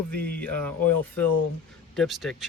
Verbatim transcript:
the uh, oil fill dipstick